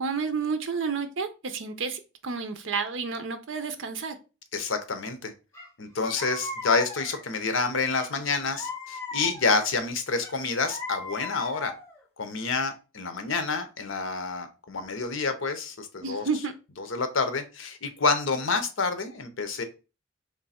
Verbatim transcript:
comes mucho en la noche, te sientes como inflado y no no puedes descansar. Exactamente. Entonces, ya esto hizo que me diera hambre en las mañanas y ya hacía mis tres comidas a buena hora. Comía en la mañana, en la como a mediodía, pues, este, dos dos de la tarde, y cuando más tarde empecé